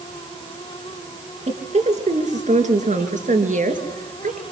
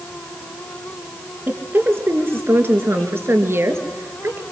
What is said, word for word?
If, if it's been, this is going to sound for some years,